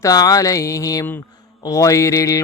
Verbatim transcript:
عليهم غير